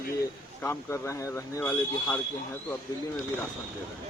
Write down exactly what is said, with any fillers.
ये काम कर रहे हैं, रहने वाले बिहार के हैं, तो अब दिल्ली में भी राशन दे रहे हैं।